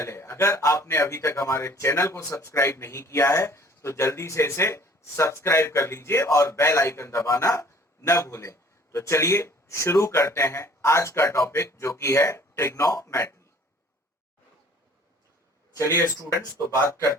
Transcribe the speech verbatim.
अगर आपने अभी तक हमारे चैनल को सब्सक्राइब नहीं किया है तो जल्दी से इसे सब्सक्राइब कर लीजिए और बेल आइकन दबाना न भूलें। तो चलिए शुरू करते हैं आज का टॉपिक जो कि है ट्रिग्नोमेट्री। चलिए स्टूडेंट्स, तो बात करते